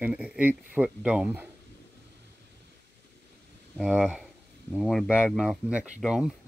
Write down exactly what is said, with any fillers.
an eight foot dome. Uh, I don't want to badmouth next dome.